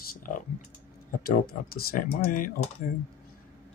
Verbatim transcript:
So have to open up the same way. Open.